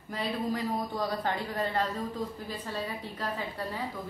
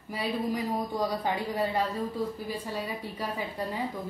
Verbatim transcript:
Married women हो तो अगर साड़ी वगैरह डाल रहे हो तो उस पर भी अच्छा लगेगा। टीका सेट करना है तो